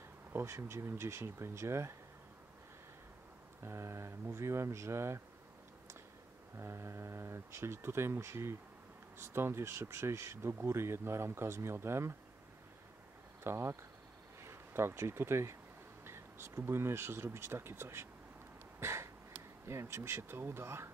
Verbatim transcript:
osiem, dziewięć, dziesięć będzie. E, mówiłem, że e, czyli tutaj musi stąd jeszcze przejść do góry jedna ramka z miodem. Tak. Tak, czyli tutaj spróbujmy jeszcze zrobić takie coś. Nie wiem, czy mi się to uda.